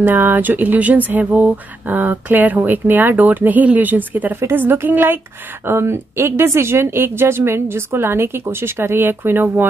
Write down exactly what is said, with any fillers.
जो इल्यूजन्स हैं वो क्लियर हो, एक नया डोर नहीं इल्यूजन्स की तरफ। इट इज लुकिंग लाइक एक डिसीजन, एक जजमेंट जिसको लाने की कोशिश कर रही है क्वीन ऑफ वॉन्ड्स।